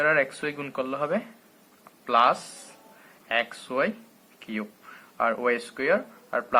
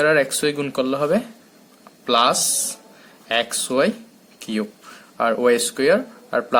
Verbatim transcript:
আর x Y গুণ করলে হবে প্লাস এক্স ওয়াই কিউব আর ওয়াই স্কোয়ার আর